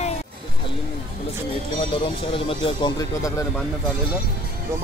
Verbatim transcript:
खाल्ली नाही. प्लस इटलीमधल्या रोम शहरामध्ये कॉन्क्रीट होताकडे बांधण्यात आलेलं